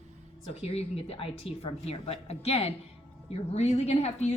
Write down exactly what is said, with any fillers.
So here you can get the I T from here. But again, you're really gonna have to use